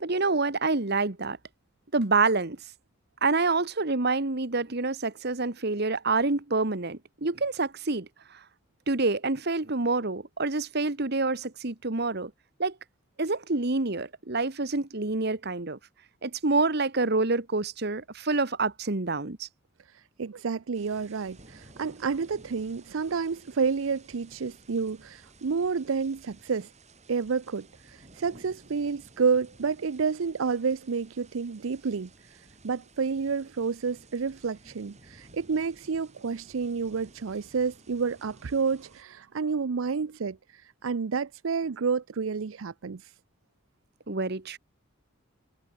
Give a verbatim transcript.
But you know what? I like that. The balance. And I also remind me that, you know, success and failure aren't permanent. You can succeed today and fail tomorrow, or just fail today or succeed tomorrow. Like, isn't linear. Life isn't linear, kind of. It's more like a roller coaster full of ups and downs. Exactly, you're right. And another thing, sometimes failure teaches you more than success ever could. Success feels good, but it doesn't always make you think deeply. But failure forces reflection. It makes you question your choices, your approach, and your mindset. And that's where growth really happens. Very true.